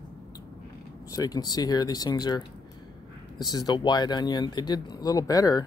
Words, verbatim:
So you can see here, these things are, this is the white onion. They did a little better